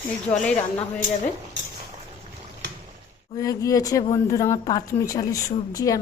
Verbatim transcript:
এই জলেই রান্না হয়ে যাবে। হয়ে গিয়েছে বন্ধুরা আমার পাঁচ মিশালি সবজি।